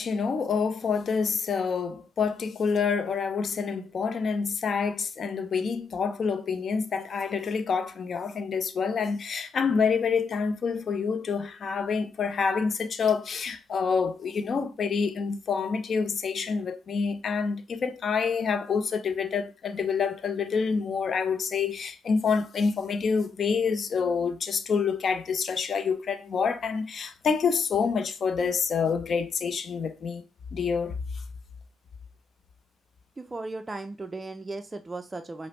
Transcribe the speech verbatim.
you know uh, for this uh, particular, or I would say, an important insights and the very thoughtful opinions that I literally got from your end as well. And I'm very very thankful for you to having for having such a uh, you know very informative session with me. And even I have also developed uh, developed a little more, I would say, inform- informative ways uh, just to look at this Russia Ukraine war. And thank you so much for this uh, great session with me, dear. You for your time today, and yes, it was such a